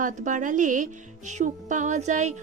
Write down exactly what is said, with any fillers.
হাত বাড়ালে সুখ পাওয়া যায়